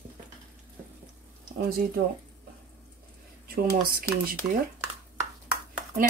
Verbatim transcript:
ونزيدو تومو سكينجبير. انا